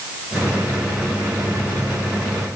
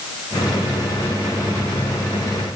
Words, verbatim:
(no speech)